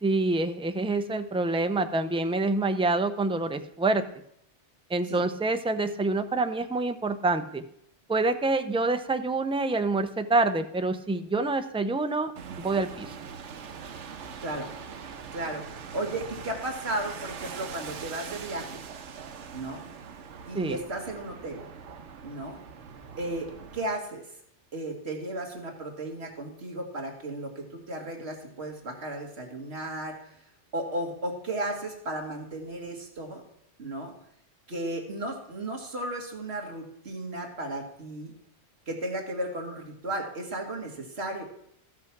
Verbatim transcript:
Sí, es es ese el problema. También me he desmayado con dolores fuertes. Entonces, el desayuno para mí es muy importante. Puede que yo desayune y almuerce tarde, pero si yo no desayuno, voy al piso. Claro, claro. Oye, ¿y qué ha pasado, por ejemplo, cuando te vas de viaje, ¿no? Y Sí. estás en un hotel, ¿no? Eh, ¿qué haces? Eh, ¿te llevas una proteína contigo para que en lo que tú te arreglas y puedes bajar a desayunar? ¿O, o- o qué haces para mantener esto, ¿no? Que no, no solo es una rutina para ti que tenga que ver con un ritual, es algo necesario.